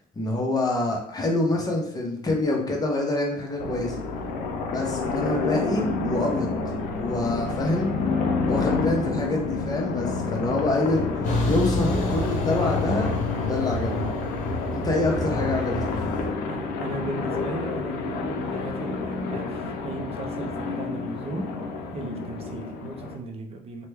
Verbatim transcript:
ان هو حلو مثلا في الكيمياء وكده ويقدر يعمل حاجه كويسه، بس انما الباقي هو ابيض، هو فاهم، هو غلبان في الحاجات دي فاهم، بس فاللي هو قادر يوصل لكل ده بعدها. ده اللي عجبني. انت ايه اكتر حاجه عجبتك؟ انا بالنسبه لي انا دلوقتي يعني اي مسلسل زيادة عن اللزوم التمثيل، نقطة ان اللي بيبقى بيم-